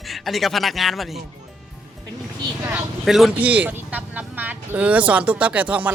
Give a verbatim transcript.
อันนี้กับพนักงานวะนี่เป็นรุ่นพี่ค่ะเป็นรุ่นพี่เออสอนตุ๊กตับไก่ทองมา